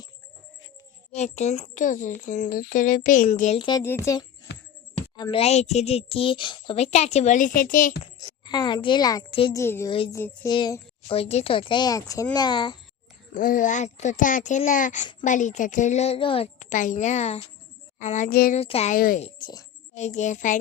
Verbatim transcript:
দেখেন ছোট সুন্দর ছোট প্যান্ডেল সাজিয়েছে। আমরা এসে দেখি সবাই চাচি বলে এসেছে। হ্যাঁ যে লাস্টে জিরো হয়ে যেছে, ওই যে তোতাই আছে না, আর তোতা আছে না, বাড়িটা তো রড পাই না, আমাদেরও চাই হয়েছে। এই যে